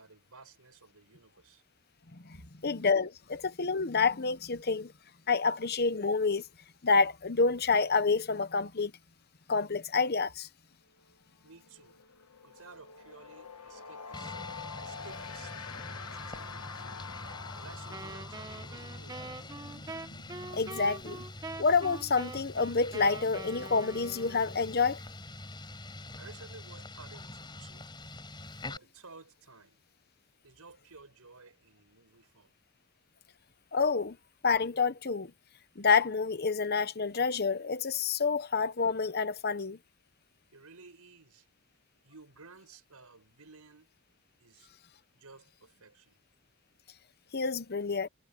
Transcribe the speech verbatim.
the vastness of the universe. It does. It's a film that makes you think. I appreciate movies that don't shy away from a complete complex ideas. Me too. Instead of purely escapist, escapist entertainment, I like something that challenges me. Exactly. What about something a bit lighter? Any comedies you have enjoyed? I recently watched Paddington two for the third time. It's just pure joy in movie form. Oh, Paddington two. That movie is a national treasure. It's a so heartwarming and funny. It really is. Hugh Grant's uh, villain is just perfection. He is brilliant.